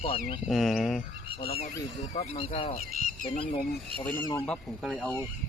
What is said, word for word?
ก่อนไงพอเรามาบีบดูปั๊บมันก็เป็นน้ำนมพอเป็นน้ำนมปั๊บผมก็เลยเอา